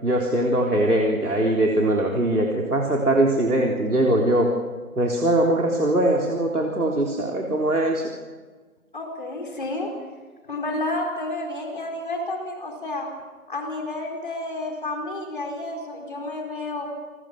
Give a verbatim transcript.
Yo siendo gerente ahí de tecnología, que pasa tal incidente, llego yo, resuelva, vamos a resolver, hacemos tal cosa, y sabe cómo es eso. Ok, sí, en verdad te ve bien y a nivel también, o sea, a nivel de familia y eso, yo me veo